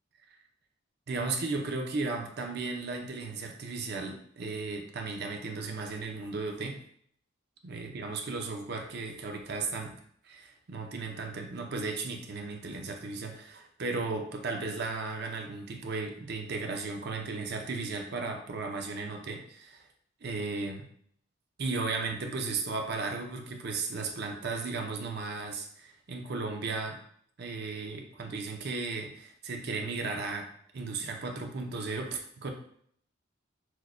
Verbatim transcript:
Digamos que yo creo que irá también la inteligencia artificial, eh, también ya metiéndose más en el mundo de O T. Eh, digamos que los software que, que ahorita están no tienen tanta, no, pues de hecho ni tienen inteligencia artificial, pero pues, tal vez la hagan algún tipo de, de integración con la inteligencia artificial para programación en O T. Eh, y obviamente pues esto va para largo porque pues las plantas, digamos nomás en Colombia, eh, cuando dicen que se quiere migrar a industria cuatro punto cero,